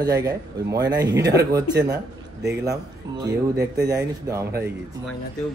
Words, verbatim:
জায়গায় ওই ময়না হিটার করছে না দেখলাম, কেউ দেখতে যায়নি, শুধু আমরাই গেছি। ময়নাতেও